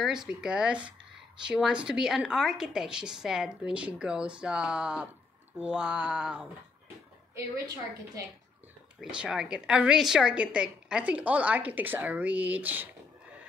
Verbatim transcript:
because she wants to be an architect, she said, when she grows up. Wow. A rich architect. Rich architect. A rich architect. I think all architects are rich.